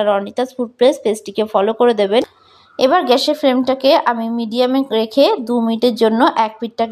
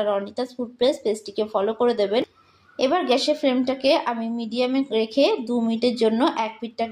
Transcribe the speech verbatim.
Ronita's food press পেজটিকে follow করে দেবেন। এবার গ্যাসের ফ্লেমটাকে আমি মিডিয়ামে রেখে দু মিনিটের জন্য এক পিঠটাকে